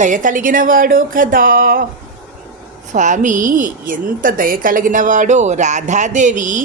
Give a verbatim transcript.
దయ కలిగినవాడో కదా. స్వామి ఎంత దయ కలిగినవాడో. రాధాదేవి